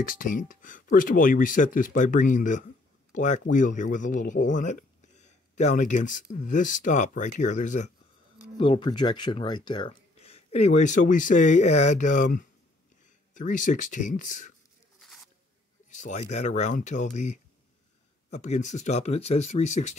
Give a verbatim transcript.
sixteenth. First of all, you reset this by bringing the black wheel here with a little hole in it down against this stop right here. There's a little projection right there. Anyway, so we say add um, three sixteenths. Slide that around till the up against the stop, and it says three sixteenths.